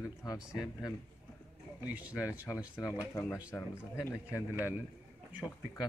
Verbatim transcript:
Benim tavsiyem hem bu işçileri çalıştıran vatandaşlarımızın hem de kendilerinin çok dikkat